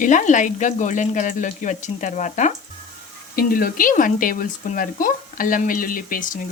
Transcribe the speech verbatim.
ఇలా లైట్గా గోల్డెన్ కలర్లోకి వచ్చిన తర్వాత ఇందులోకి వన్ టేబుల్ స్పూన్ వరకు అల్లం వెల్లుల్లి పేస్ట్ని